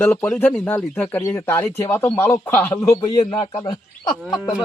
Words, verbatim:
તલ પડ્યું છે ને એના લીધા કરીએ છીએ. તારી સેવા તો મારો ખાલો ભાઈ ના કરે.